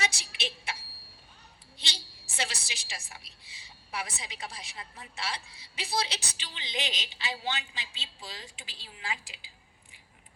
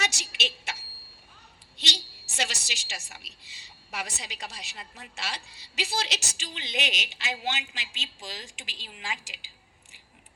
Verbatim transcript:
सामाजिक एकता ही सर्वश्रेष्ठ असावी. बाबासाहेब एका भाषणात म्हणतात, before it's to late I want my people to be United.